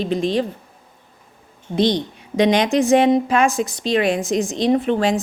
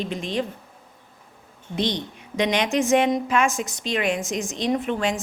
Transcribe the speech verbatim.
I believe. D. The netizen past experience is influenced